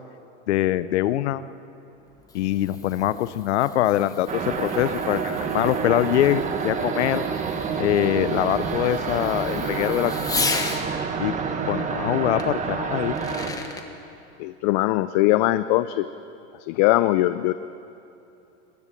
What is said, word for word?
de, de una y nos ponemos a cocinar para adelantar todo ese proceso, para que mientras los pelados lleguen, ya comer, eh, lavar todo esa, el reguero de la cocina y ponernos a jugar para echarnos ahí. Listo, hermano, no se diga más entonces. Así quedamos, yo, yo